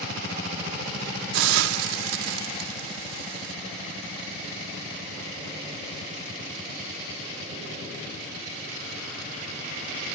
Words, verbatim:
(no speech)